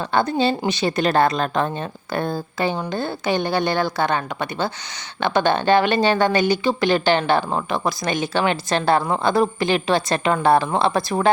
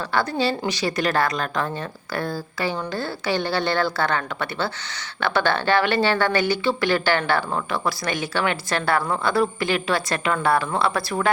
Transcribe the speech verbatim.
അത് ഞാൻ മിഷ്യത്തിലിടാറില്ല കേട്ടോ. ഞാൻ കൈ കൊണ്ട് കയ്യിൽ കല്ലിൽ അലക്കാറാണ് കേട്ടോ പതിവ്. അപ്പോൾ അതാ രാവിലെ ഞാൻ എന്താ നെല്ലിക്ക ഉപ്പിലിട്ടുണ്ടായിരുന്നു കേട്ടോ. കുറച്ച് നെല്ലിക്ക മേടിച്ചിട്ടുണ്ടായിരുന്നു, അത് ഉപ്പിലിട്ട് വെച്ചിട്ടുണ്ടായിരുന്നു. അപ്പോൾ ചൂടാ